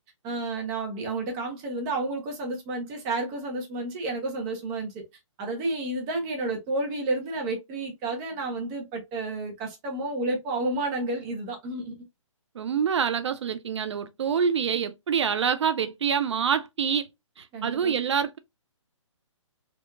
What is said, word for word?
ஆ நான் அப்டி அவங்கள்ட்ட காமிச்சது வந்து அவங்களுக்கும் சந்தோஷமா இருந்துச்சு, சாருக்கும் சந்தோஷமா இருந்துச்சு, எனக்கும் சந்தோஷமா இருந்துச்சு. அதாவது இதுதாங்க என்னோட தோல்வியிலிருந்து நான் வெற்றிக்காக நான் வந்து பட்ட கஷ்டமும், உழைப்பும், அவமானங்கள் இதுதான். ரொம்ப அழகா சொல்லியிருக்கீங்க. அந்த ஒரு தோல்விய எப்படி அழகா வெற்றியா மாத்தி, அதுவும் கண்டிப்பா. எல்லாருக்கும்